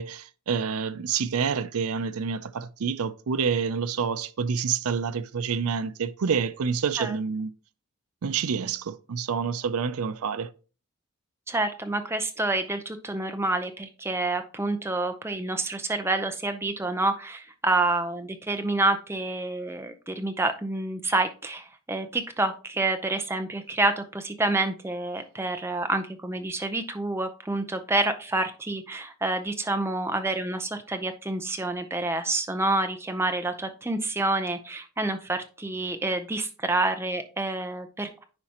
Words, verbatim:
ehm, si perde a una determinata partita, oppure non lo so, si può disinstallare più facilmente, eppure con i social Cer non non ci riesco, non so non so veramente come fare. Certo, ma questo è del tutto normale perché appunto poi il nostro cervello si abitua, no, a determinate dermita mhmm, sai, ehm, TikTok per esempio è creato appositamente per anche come dicevi tu, appunto per farti, ehm, diciamo avere una sorta di attenzione per esso, no, richiamare la tua attenzione e non farti, ehm, distrarre, ehm, per q